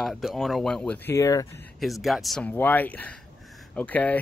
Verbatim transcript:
uh, the owner went with here. He's got some white, okay.